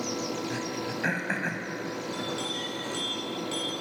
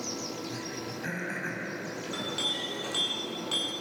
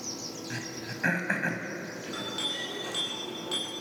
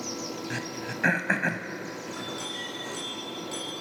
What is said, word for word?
(no speech)